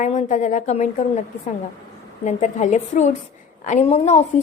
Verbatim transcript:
काय म्हणता त्याला कमेंट करून नक्की सांगा. नंतर खाल्ले फ्रूट्स आणि मग ना ऑफिस